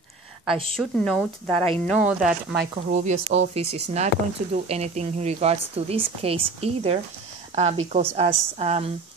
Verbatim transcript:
I should note that I know that Michael Rubio's office is not going to do anything in regards to this case either, uh, because as um,